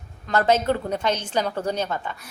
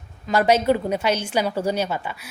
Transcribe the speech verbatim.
আমার ভাগ্যর গুণে ফাইল ইসলাম একটা ধনিয়া পাতা।